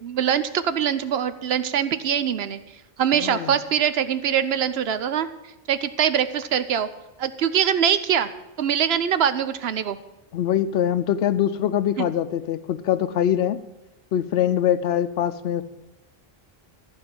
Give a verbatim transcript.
Lunch तो कभी lunch lunch time पे किया ही नहीं मैंने। हमेशा हम्म। फर्स्ट पीरियड सेकंड पीरियड में लंच हो जाता था, चाहे कितना ही ब्रेकफास्ट करके आओ। अ, क्योंकि अगर नहीं किया तो मिलेगा नहीं ना बाद में कुछ खाने को। वही तो है, हम तो क्या दूसरों का भी खा जाते थे, खुद का तो खा ही रहे हैं, कोई फ्रेंड बैठा है पास में।